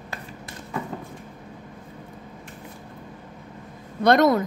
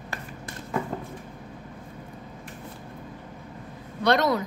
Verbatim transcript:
Varun,